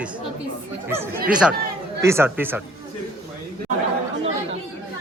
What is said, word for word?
Peace out. Peace out. Peace out.